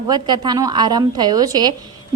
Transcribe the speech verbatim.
ભાગવત કથાનો આરંભ થયો છે।